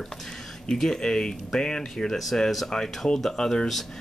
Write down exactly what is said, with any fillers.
You get a band here that says, I told the others